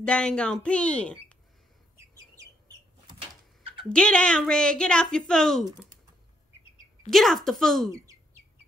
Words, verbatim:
Dang on pen. Get down, Red. Get off your food. Get off the food.